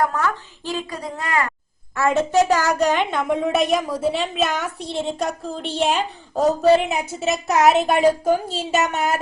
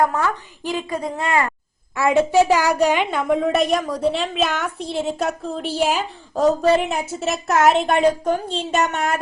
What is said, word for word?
இருக்குதுங்க. அடுத்ததாக நம்மளுடைய முதனம் ராசியில் இருக்கக்கூடிய ஒவ்வொரு நட்சத்திரக்காரர்களுக்கும் இந்த மாதம்